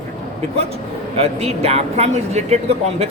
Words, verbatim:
because uh, the diaphragm is related to the convex